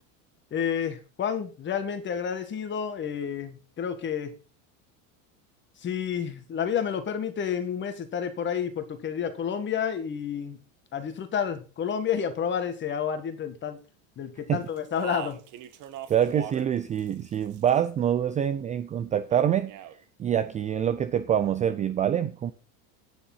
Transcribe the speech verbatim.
Eh, Juan, realmente agradecido. Eh, creo que si la vida me lo permite, en un mes estaré por ahí, por tu querida Colombia, y a disfrutar Colombia y a probar ese aguardiente del, tan- del que tanto me está hablando. Claro que sí, Luis. Si, si vas, no dudes en, en contactarme y aquí en lo que te podamos servir, ¿vale?